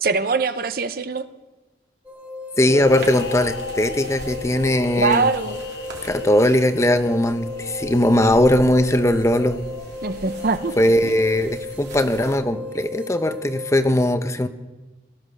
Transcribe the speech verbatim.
ceremonia, por así decirlo. Sí, aparte con toda la estética que tiene Claro. católica, que le da como más misticismo, más aura, como dicen los lolos. Fue, fue un panorama completo, aparte que fue como casi un